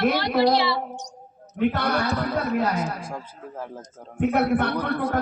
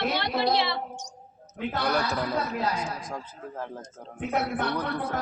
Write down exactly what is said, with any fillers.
बहुत बढ़िया गलत रन सबसे बेकार लगता है।